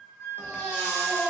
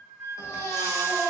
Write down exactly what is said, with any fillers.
(no speech)